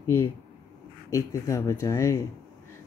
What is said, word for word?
ये एक का बजाय